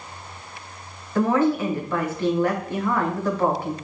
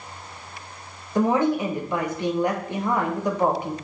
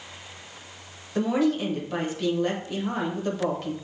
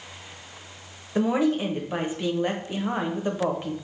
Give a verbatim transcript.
The morning ended by his being left behind with a balking